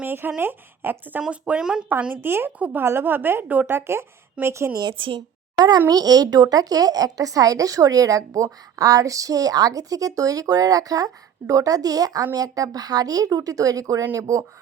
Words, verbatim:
আমি এখানে এক চা চামচ পরিমাণ পানি দিয়ে খুব ভালোভাবে ডোটাকে মেখে নিয়েছি। এবার আমি এই ডোটাকে একটা সাইডে সরিয়ে রাখবো। আর সেই আগে থেকে তৈরি করে রাখা ডোটা দিয়ে আমি একটা ভারী রুটি তৈরি করে নেব।